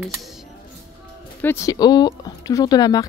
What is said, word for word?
Petit haut, toujours de la marque